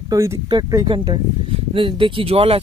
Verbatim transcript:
ওই দিকটা একটা এইখানটায় দেখি জল আছে।